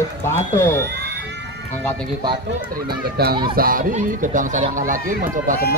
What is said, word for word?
Pato. Angkat tinggi Pato, Trineng Gedang Sari, Gedang Sari angkat lagi mencoba semen.